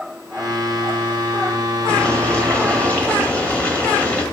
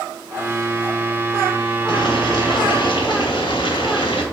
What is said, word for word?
(no speech)